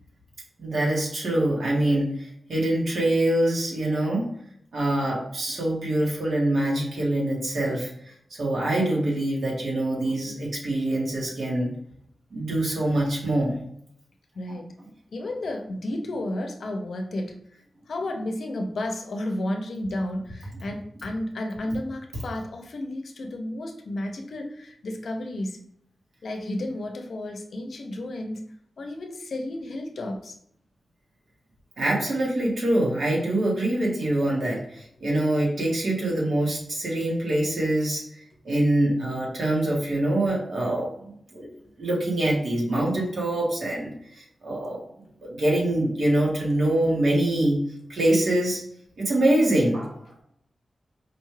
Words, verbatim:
That is true. I mean, hidden trails, you know, uh, so beautiful and magical in itself. So I do believe that, you know, these experiences can do so much more. Right. Even the detours are worth it. How about missing a bus or wandering down an, un, an undermarked path often leads to the most magical discoveries, like hidden waterfalls, ancient ruins, or even serene hilltops. Absolutely true. I do agree with you on that. You know, it takes you to the most serene places in uh, terms of, you know, uh, looking at these mountaintops and uh, getting, you know, to know many places. It's amazing.